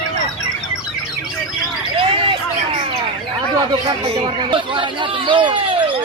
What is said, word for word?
Aduh, aduh kan, suaranya tembus.